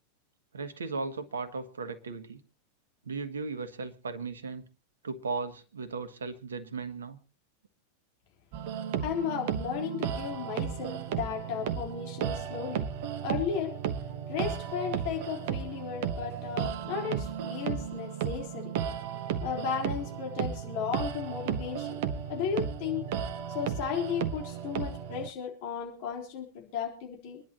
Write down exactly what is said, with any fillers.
Rest is also part of productivity. Do you give yourself permission to pause without self judgment now? I'm uh, learning to give myself that uh, permission slowly. Earlier, rest felt like a failure, but uh, now it feels necessary. A balance protects long-term motivation. Uh, do you think society puts too much pressure on constant productivity?